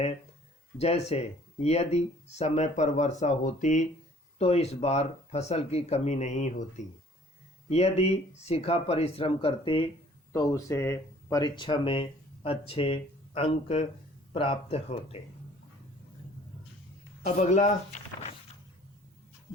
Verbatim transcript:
जैसे यदि समय पर वर्षा होती तो इस बार फसल की कमी नहीं होती। यदि शिखा परिश्रम करती तो उसे परीक्षा में अच्छे अंक प्राप्त होते। अब अगला